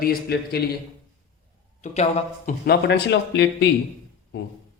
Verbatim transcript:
दी इस प्लेट के लिए, तो क्या होगा ना पोटेंशियल ऑफ प्लेट पी